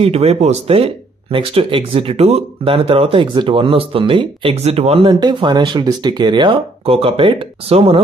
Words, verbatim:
ఇటువైపు వస్తే next exit two, దాని తర్వాత ఎగ్జిట్ వన్ వస్తుంది. ఎగ్జిట్ వన్ అంటే financial district area Kokapet. So మనం